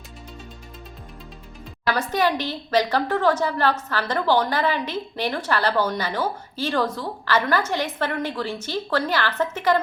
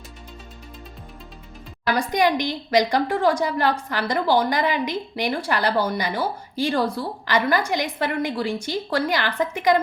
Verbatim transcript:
నమస్తే అండి, welcome to Roja vlogs. అందరూ బాగున్నారా అండి? నేను చాలా బాగున్నాను. ఈరోజు అరుణాచలేశ్వరుణ్ణి గురించి కొన్ని ఆసక్తికరమైన